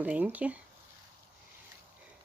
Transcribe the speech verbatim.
маленькі.